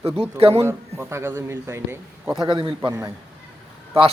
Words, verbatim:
তো দুধ কেমন? কথা কাজে মিল পাই নাই। কথা কাজে মিল পান নাই।